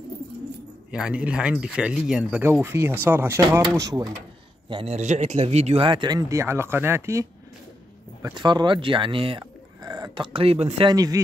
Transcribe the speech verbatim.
يعني إلها عندي فعليا بقوي فيها صارها شهر وشوي. يعني رجعت لفيديوهات عندي على قناتي بتفرج، يعني تقريبا ثاني فيديو